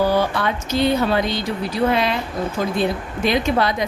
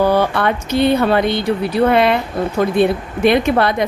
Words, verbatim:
आज की हमारी जो वीडियो है थोड़ी देर देर के बाद